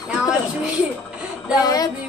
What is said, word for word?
Now let's be. Now let's be.